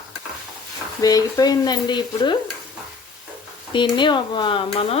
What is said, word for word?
వేగిపోయిందండి. ఇప్పుడు దీన్ని మనం